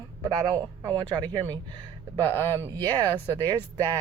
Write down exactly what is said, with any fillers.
but I don't I want y'all to hear me. But um yeah, so there's that.